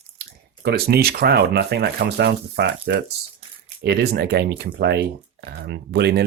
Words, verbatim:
got its niche crowd, and I think that comes down to the fact that it isn't a game you can play um, willy-nilly.